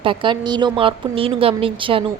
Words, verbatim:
పెట్టాక నీలో మార్పు నేను గమనించాను.